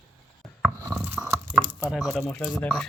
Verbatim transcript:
এই পাটায় বাটা মশলা যদি একটা